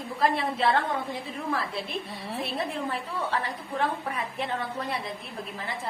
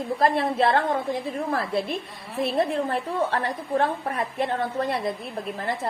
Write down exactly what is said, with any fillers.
Bukan yang jarang orang tuanya itu di rumah, jadi hmm. sehingga di rumah itu anak itu kurang perhatian orang tuanya. Jadi bagaimana cara